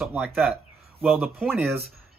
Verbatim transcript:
something like that. Well, the point is,